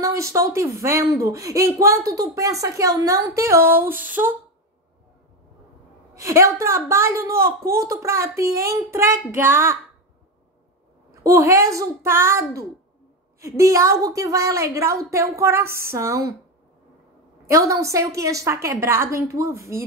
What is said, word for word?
não estou te vendo, enquanto tu pensa que eu não te ouço, eu trabalho no oculto para te entregar o resultado de algo que vai alegrar o teu coração. Eu não sei o que está quebrado em tua vida.